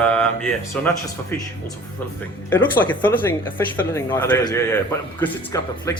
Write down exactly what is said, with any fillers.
Um, yeah, so not just for fish, also for filleting. It looks like a filleting, a fish filleting knife. Oh, it is, yeah, yeah. But because it's got the flex